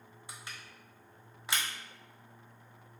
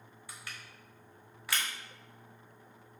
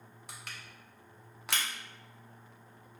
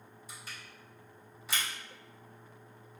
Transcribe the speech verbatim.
(no speech)